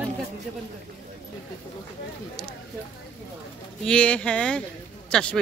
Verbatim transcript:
ये है चश्मे